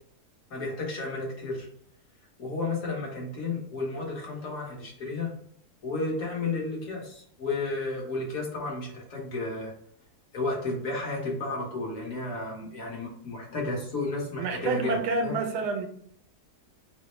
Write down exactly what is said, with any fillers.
ما بيحتاجش عمالة كتير، وهو مثلا مكانتين، والمواد الخام طبعا هتشتريها وتعمل الاكياس، و- والاكياس طبعا مش هتحتاج آه، وقت تبيعها، هتتباع على طول لان هي يعني محتاجه السوق، الناس محتاجاها محتاج جدا، مكان فاهم؟ مثلا